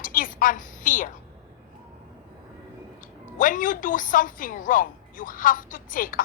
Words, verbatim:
is unfair. When you do something wrong, you have to take